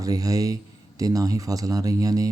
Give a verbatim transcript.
ਰਿਹਾ ਏ ਅਤੇ ਨਾ ਹੀ ਫਸਲਾਂ ਰਹੀਆਂ ਨੇ।